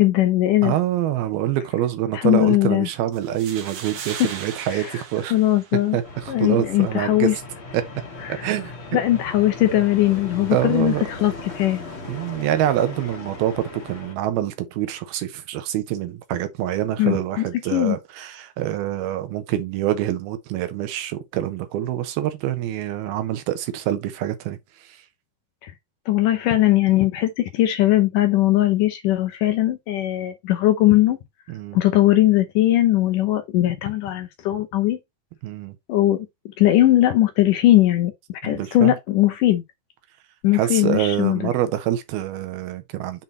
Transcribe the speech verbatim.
جدا ده ايه ده؟ اه بقول لك خلاص بقى، انا الحمد طالع قلت انا لله. مش هعمل اي مجهود جسدي بقيت حياتي خلاص. خلاص بقى. انت خلاص انت انا حوشت. عجزت. لا انت حوشت تمارين اللي هو فكرت اه نفسك لا. خلاص كفاية. مم، يعني على قد ما الموضوع برضو كان عمل تطوير شخصي في شخصيتي من حاجات معينة، خلى مم. الواحد اكيد. آه، آه، ممكن يواجه الموت ما يرمش والكلام ده كله، بس برضو يعني آه، عمل تأثير سلبي في حاجات تانية. طب والله فعلا يعني بحس كتير شباب بعد موضوع الجيش اللي هو فعلا آه بيخرجوا منه مم، متطورين ذاتيا واللي هو بيعتمدوا على نفسهم قوي. مم، وتلاقيهم لا مختلفين يعني بحسه بالفعل. لا مفيد. حاسس مفيد مش آه، مضر. مرة دخلت آه، كان عند